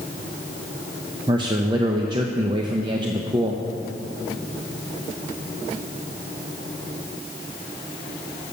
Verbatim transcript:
Mercer literally jerked me away from the edge of the pool.